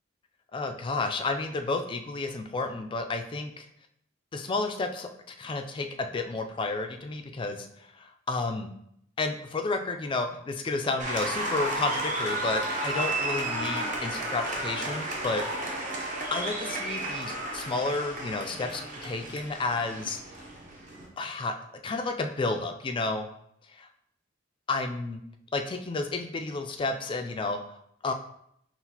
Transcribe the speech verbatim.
Oh gosh, I mean, they're both equally as important, but I think the smaller steps t kinda take a bit more priority to me because, um and for the record, you know, this is gonna sound, you know, super contradictory, but I don't really need instant gratification, but I like to see these smaller, you know, steps taken as ha kind of like a buildup, you know? I'm, like, taking those itty bitty little steps and, you know, uh